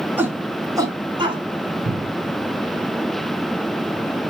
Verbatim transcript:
(no speech)